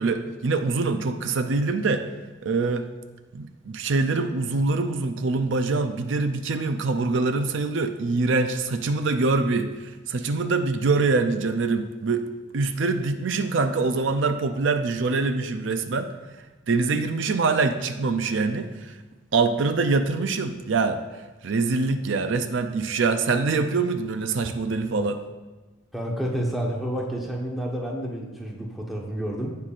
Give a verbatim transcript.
Böyle yine uzunum, çok kısa değilim de e, şeylerim, uzuvlarım uzun, kolum bacağım bir deri bir kemiğim, kaburgalarım sayılıyor. İğrenç, saçımı da gör bir. Saçımı da bir gör yani Caner'im. Böyle üstleri dikmişim kanka, o zamanlar popülerdi, jölelemişim resmen. Denize girmişim, hala hiç çıkmamış yani. Altları da yatırmışım. Ya rezillik ya, resmen ifşa. Sen de yapıyor muydun öyle saç modeli falan? Kanka tesadüfe bak, geçen günlerde ben de bir çocukluk fotoğrafımı gördüm.